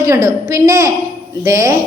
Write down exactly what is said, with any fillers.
ണ്ട്. പിന്നെ ദേ